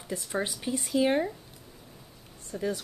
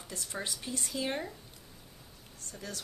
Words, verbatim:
this first piece here. So this